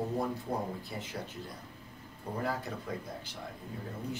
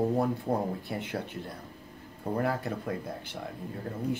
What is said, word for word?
one form, we can't shut you down. But we're not going to play backside. You're going to at least